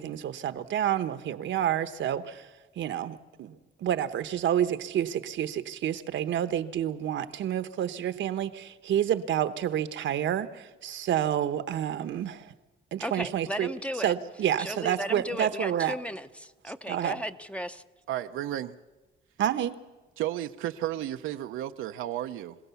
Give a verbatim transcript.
things will settle down. Well, here we are. So, you know, whatever. There's always excuse, excuse, excuse. But I know they do want to move closer to family. He's about to retire. So, um, in twenty twenty-three. Okay, let him do so, it. Yeah, Jolie, so that's where, that's where we're at. Two minutes. Okay, go, go ahead. ahead, Chris. All right, ring, ring. Hi. Jolie, it's Chris Hurley, your favorite realtor. How are you?